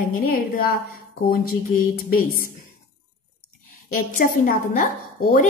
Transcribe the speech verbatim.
എങ്ങനെ എഴുതുക? Conjugate base. H എഫിൻ്റെ അകത്തുനിന്ന് ഒരു